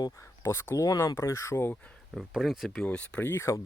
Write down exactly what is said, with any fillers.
по склонам пройшов. В принципі, ось приїхав